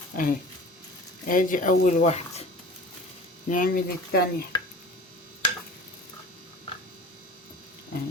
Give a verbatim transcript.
اهي. ادي اول واحدة. نعمل التانية اهي.